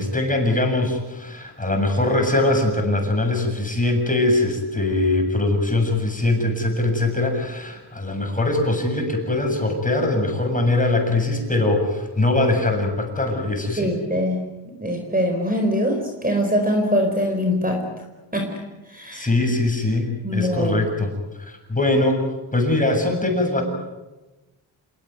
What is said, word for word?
tengan, digamos, a lo mejor reservas internacionales suficientes, este, producción suficiente, etcétera, etcétera, a lo mejor es posible que puedan sortear de mejor manera la crisis, pero no va a dejar de impactarle, eso sí. Sí, de, de esperemos en Dios que no sea tan fuerte el impacto. Sí, sí, sí, es bueno. correcto. Bueno, pues mira, son temas...